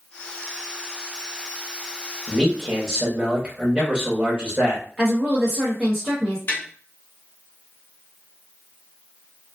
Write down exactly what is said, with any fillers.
Meat cans, said Malik, are never so large as that. As a rule, this sort of thing struck me as